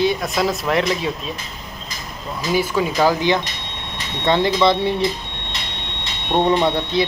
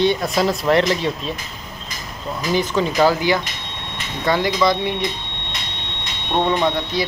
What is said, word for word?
ये SNS wire लगी होती है, तो हमने इसको निकाल दिया। निकालने के बाद में ये प्रॉब्लम आ जाती है,